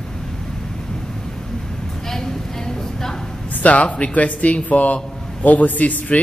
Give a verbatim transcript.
And, and staff? Staff requesting for overseas trip.